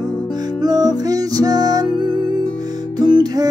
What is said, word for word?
โลกให้ฉันทุ่มเท